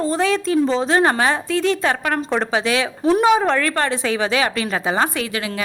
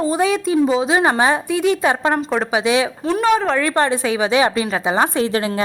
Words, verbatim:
உதயத்தின் போது நம்ம திதி தர்ப்பணம் கொடுப்பது, முன்னோர் வழிபாடு செய்வது அப்படின்றதெல்லாம் செய்திடுங்க.